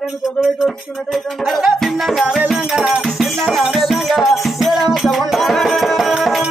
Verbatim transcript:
చిన్నగా వెళ్ళంగా చిన్నగా వెళ్ళంగా